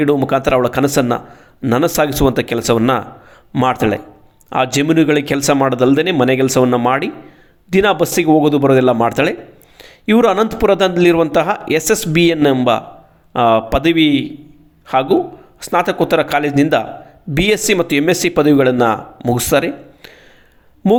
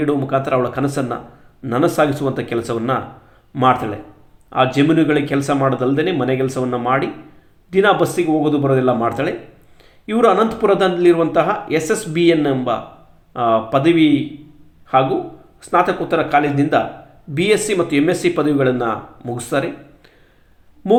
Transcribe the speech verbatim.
ಇಡುವ ಮುಖಾಂತರ ಅವಳ ಕನಸನ್ನು ನನಸಾಗಿಸುವಂಥ ಕೆಲಸವನ್ನು ಮಾಡ್ತಾಳೆ. ಆ ಜಮೀನುಗಳಿಗೆ ಕೆಲಸ ಮಾಡೋದಲ್ಲದೆ ಮನೆ ಕೆಲಸವನ್ನು ಮಾಡಿ ದಿನ ಬಸ್ಸಿಗೆ ಹೋಗೋದು ಬರೋದೆಲ್ಲ ಮಾಡ್ತಾಳೆ. ಇವರು ಅನಂತಪುರದಲ್ಲಿರುವಂತಹ ಎಸ್ ಎಸ್ ಬಿ ಎನ್ ಎಂಬ ಪದವಿ ಹಾಗೂ ಸ್ನಾತಕೋತ್ತರ ಕಾಲೇಜಿನಿಂದ ಬಿ ಎಸ್ ಸಿ ಮತ್ತು ಎಮ್ ಎಸ್ ಸಿ ಪದವಿಗಳನ್ನು ಮುಗಿಸ್ತಾರೆ.